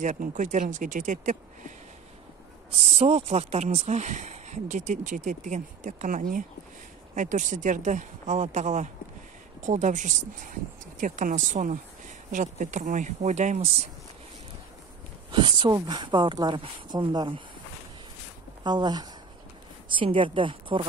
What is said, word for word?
көздеріңізге жетеді деп, сол құлақтарыңызға жетеді деген тек қана не айтыр, сіздерді Алла тағала қолдап жүрсін. Тек қана соны жатпай тұрмай ойлаймыз. Сол бауырларым, қолымдарым, Алла сендерді қорға